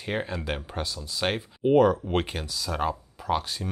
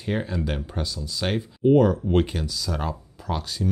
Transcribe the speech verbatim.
here and then press on save, or we can set up proxy